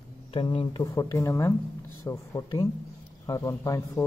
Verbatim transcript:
ten into fourteen millimeters, so fourteen or one point four